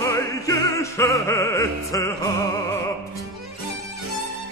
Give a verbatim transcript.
Schätze habt.